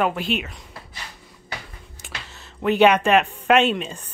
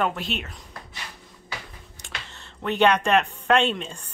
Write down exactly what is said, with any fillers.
over here. We got that famous